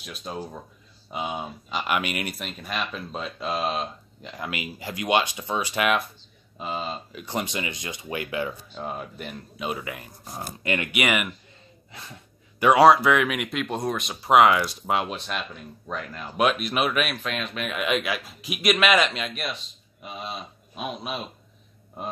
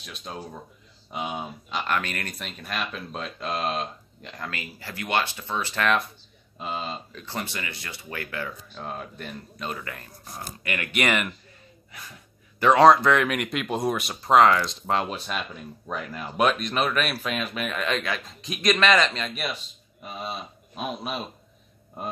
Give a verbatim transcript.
just over. Um, I, I mean, anything can happen, but uh, I mean, have you watched the first half? Uh, Clemson is just way better uh, than Notre Dame. Um, and again, there aren't very many people who are surprised by what's happening right now. But these Notre Dame fans, man, I, I, I keep getting mad at me, I guess. Uh, I don't know.